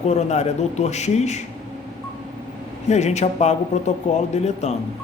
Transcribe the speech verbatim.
coronária doutor X, e a gente apaga o protocolo deletando.